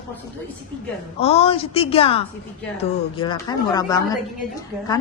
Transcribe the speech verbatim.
Maksudnya isi tiga. Oh, isi tiga. Isi tiga. Tuh, gila kan murah banget. Kan